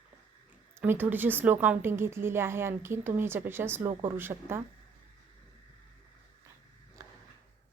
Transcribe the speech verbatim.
मी थोडीशी slow counting घेतलेली आहे. आणखीन तुम्ही ह्याच्यापेक्षा स्लो करू शकता.